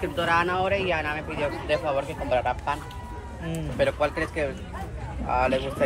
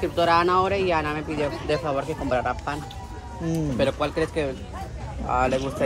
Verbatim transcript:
Suscriptora Orellana me pidió de favor que comprara pan. Mm. Pero ¿cuál crees que uh, le gustaría?